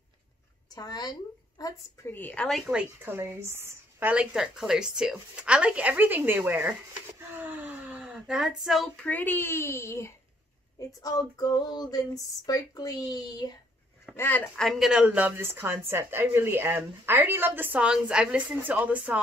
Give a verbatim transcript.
Tan. That's pretty. I like light colors. I like dark colors too. I like everything they wear. That's so pretty. It's all gold and sparkly. Man, I'm gonna love this concept. I really am. I already love the songs. I've listened to all the songs.